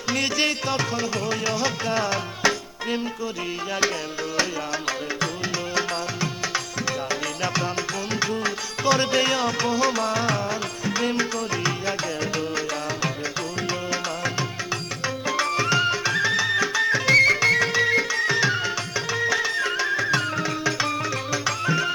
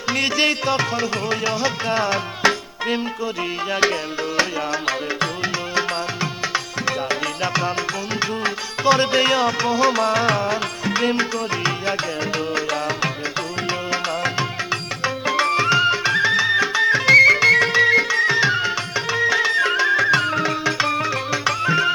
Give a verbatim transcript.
নিজেই তখন হইয়া কাল প্রেম করিয়া গেল আমার গুণমান জানি না প্রাণ বন্ধু করবে অপমান প্রেম করিয়া গেল আমার গুণমান